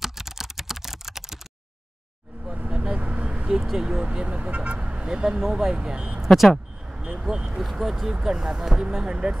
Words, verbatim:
Cake चाहिए होती है मेरे को, मेरे पास नो बाइक है। अच्छा, मेरे को उसको अचीव करना था कि मैं हंड्रेड